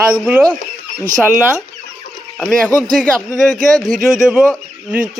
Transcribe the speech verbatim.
কাজগুলো ইনশাল্লাহ আমি এখন থেকে আপনাদেরকে ভিডিও দেব।